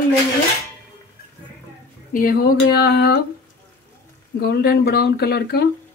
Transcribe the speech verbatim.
लेंगे। ये हो गया है अब गोल्डन ब्राउन कलर का।